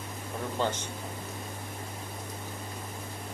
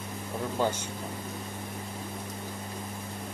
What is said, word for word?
рыбачика.